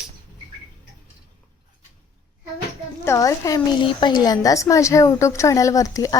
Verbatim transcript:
तर फॅमिली, पहिल्यांदाच माझ्या यूट्यूब चॅनलवरती